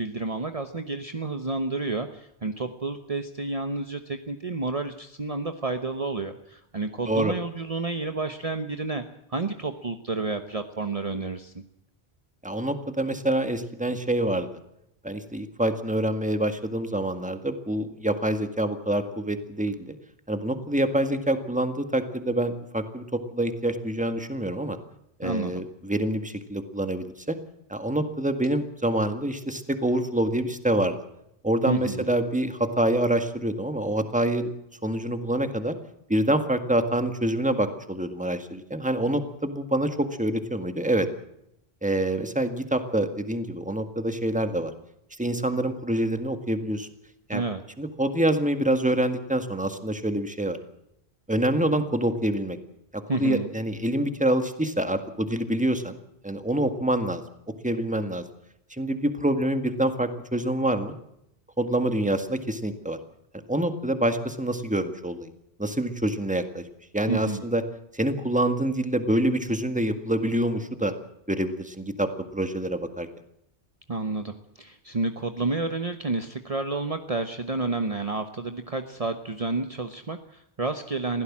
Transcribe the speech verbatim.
bildirim almak aslında gelişimi hızlandırıyor. Hani topluluk desteği yalnızca teknik değil, moral açısından da faydalı oluyor. Hani kodlama Doğru. yolculuğuna yeni başlayan birine hangi toplulukları veya platformları önerirsin? Ya, o noktada mesela eskiden şey vardı. Ben, işte, ilk Python öğrenmeye başladığım zamanlarda bu yapay zeka bu kadar kuvvetli değildi. Yani, bu noktada yapay zeka kullandığı takdirde ben farklı bir topluluğa ihtiyaç duyacağını düşünmüyorum ama, eee, Anladım. verimli bir şekilde kullanabilirse. Ya, o noktada benim zamanımda, işte, Stack Overflow diye bir site vardı. Hı Oradan hı. mesela bir hatayı araştırıyordum ama o hatayı sonucunu bulana kadar birden farklı hatanın çözümüne bakmış oluyordum araştırırken. Hani, o noktada bu bana çok şey öğretiyor muydu? Evet. Eee, mesela GitHub'da dediğin gibi o noktada şeyler de var. İşte, insanların projelerini okuyabiliyorsun. Yani, Evet. şimdi kod yazmayı biraz öğrendikten sonra aslında şöyle bir şey var. Önemli olan kodu okuyabilmek. Ya, Hı kodu ya hı. yani, elin bir kere alıştıysa artık o dili biliyorsan, yani, onu okuman lazım, okuyabilmen lazım. Şimdi bir problemin birden farklı çözümü var mı? Kodlama dünyasında kesinlikle var. Yani, o noktada başkası nasıl görmüş olayı? Nasıl bir çözümle yaklaşmış? Hı Yani, hı. aslında senin kullandığın dilde böyle bir çözüm de yapılabiliyormuşu da görebilirsin GitHub'da projelere bakarken. Anladım. Şimdi kodlamayı öğrenirken istikrarlı olmak da her şeyden önemli. Yani haftada birkaç saat düzenli çalışmak rastgele hani